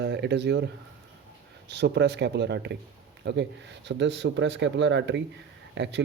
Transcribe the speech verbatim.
uh, it is your suprascapular artery. Okay, so this suprascapular artery actually